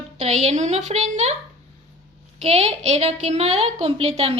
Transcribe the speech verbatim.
traían una ofrenda que era quemada completamente.